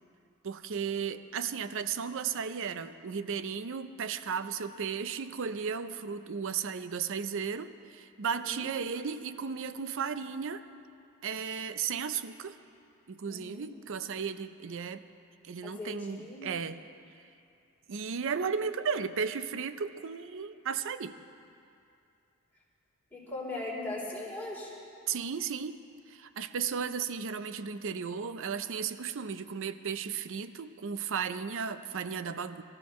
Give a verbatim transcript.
Porque, assim, a tradição do açaí era o ribeirinho pescava o seu peixe, colhia o fruto, o açaí do açaizeiro, batia ele e comia com farinha, é, sem açúcar, inclusive, porque o açaí ele, ele é, ele não tem, Azedinho. é, e era o alimento dele, peixe frito com açaí. E come ainda assim hoje? Sim, sim. As pessoas, assim, geralmente do interior, elas têm esse costume de comer peixe frito com farinha, farinha da bagu